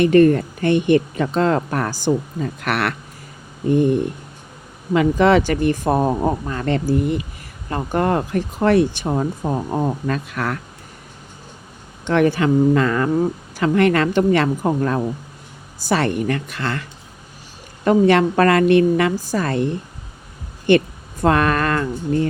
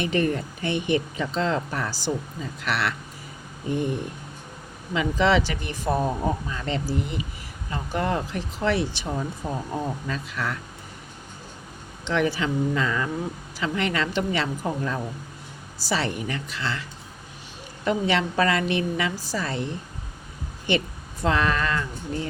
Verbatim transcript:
ให้เดือดให้เห็ดแล้วก็ปลาสุกนะคะนี่มันก็จะมีฟองออกมาแบบนี้เราก็ค่อยๆช้อนฟองออกนะคะก็จะทำน้ำทำให้น้ำต้มยำของเราใสนะคะต้มยำปลานิลน้ำใสเห็ดฟางนี่